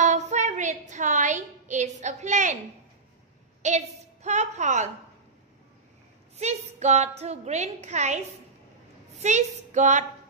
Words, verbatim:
Our favorite toy is a plane. It's purple. She's got two green kites. She's got